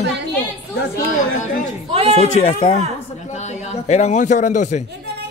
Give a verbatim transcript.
También, Sushi. Sushi ya está. ¿Eran once o eran doce?